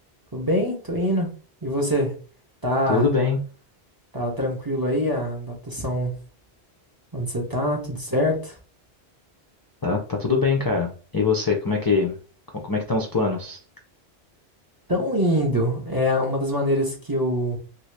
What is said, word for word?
Tô bem, tô indo. E você? Tudo Tá, bem. tá tranquilo aí? A adaptação onde você tá? Tudo certo? Tá, tá tudo bem, cara. E você, como é que, como como é que estão os planos? Tão indo. É uma das maneiras que eu